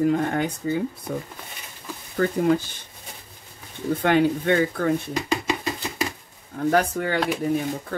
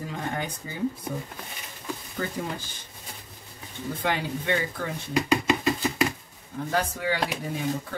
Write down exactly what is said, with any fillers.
in my ice cream, so pretty much we find it very crunchy, and that's where I get the name of